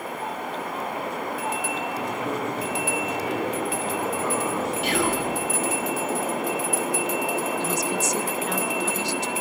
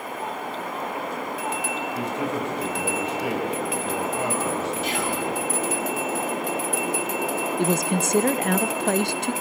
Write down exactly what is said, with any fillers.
It is considered out of place to